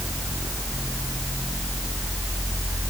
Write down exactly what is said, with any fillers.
(no speech)